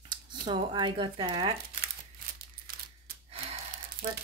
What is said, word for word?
So I got that. Let's